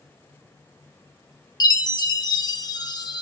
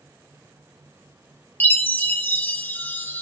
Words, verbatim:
(no speech)